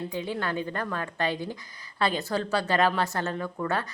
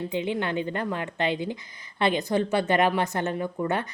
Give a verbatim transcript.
ಅಂತೇಳಿ ನಾನು ಇದನ್ನು ಮಾಡ್ತಾಯಿದ್ದೀನಿ. ಹಾಗೆ ಸ್ವಲ್ಪ ಗರಂ ಮಸಾಲನೂ ಕೂಡ